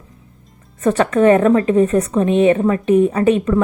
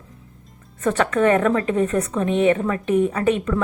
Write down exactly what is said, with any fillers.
so చక్కగా ఎర్రమట్టి వేసేసుకొని, ఎర్రమట్టి అంటే ఇప్పుడు